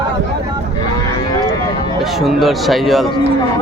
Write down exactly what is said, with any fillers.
সুন্দর সাইজল